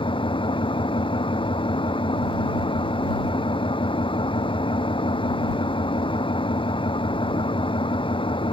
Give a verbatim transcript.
(no speech)